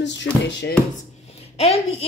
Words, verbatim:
traditions, and the